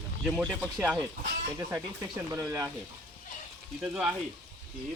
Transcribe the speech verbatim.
जे मोठे पक्षी आहेत त्यांच्यासाठी सेक्शन बनवलेलं आहे. इथं जो आहे